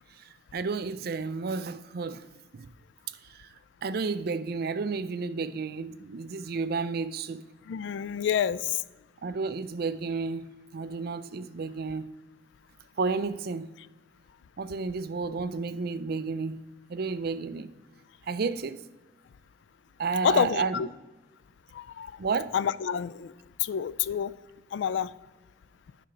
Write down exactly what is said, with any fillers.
I don't eat um, what's it called? I don't eat begiri. I don't know if you know begiri. It, it is Yoruba made soup. Mm, yes. I don't eat begiri. I do not eat begiri for anything. Nothing in this world want to make me eat begiri. I don't eat begiri. I hate it. I, What I, of I what? amala and tuwo, tuwo, amala?